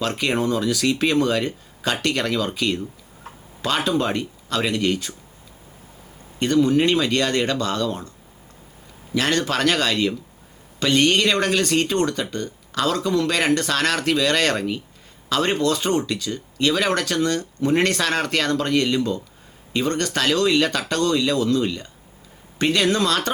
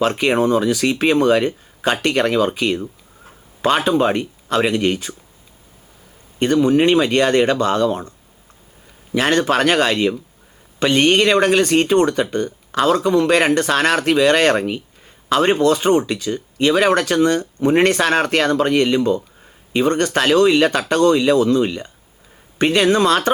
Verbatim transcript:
Work ചെയ്യണമെന്ന് പറഞ്ഞ് C P എമ്മുകാർ കട്ടിക്കിറങ്ങി work ചെയ്തു, പാട്ടും പാടി അവരങ്ങ് ജയിച്ചു. ഇത് മുന്നണി മര്യാദയുടെ ഭാഗമാണ്. ഞാനിത് പറഞ്ഞ കാര്യം, ഇപ്പം ലീഗിന് എവിടെയെങ്കിലും സീറ്റ് കൊടുത്തിട്ട് അവർക്ക് മുമ്പേ രണ്ട് സ്ഥാനാർത്ഥി വേറെ ഇറങ്ങി അവർ പോസ്റ്റർ ഒട്ടിച്ച് ഇവരവിടെ ചെന്ന് മുന്നണി സ്ഥാനാർത്ഥിയാണെന്ന് പറഞ്ഞ് ചെല്ലുമ്പോൾ ഇവർക്ക് സ്ഥലവും ഇല്ല, തട്ടകവും ഇല്ല, ഒന്നുമില്ല. പിന്നെ എന്ന് മാത്രം